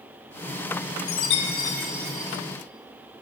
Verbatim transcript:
(no speech)